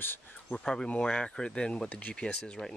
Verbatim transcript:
We're probably more accurate than what the G P S is right now.